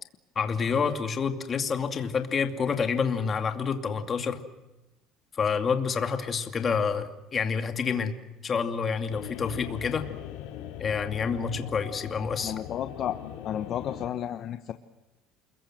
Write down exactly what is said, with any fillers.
عرضيات وشوط. لسه الماتش اللي فات جايب كورة تقريبا من على حدود ال تمنتاشر. فالواد بصراحة تحسه كده، يعني هتيجي منه إن شاء الله، يعني لو في توفيق وكده يعني يعمل ماتش كويس يبقى انا مؤثر. متوقع انا متوقع بصراحه ان احنا هنكسب.